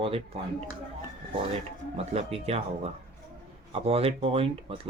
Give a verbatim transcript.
opposite point, opposite मतलब कि क्या होगा, अपोजिट पॉइंट मतलब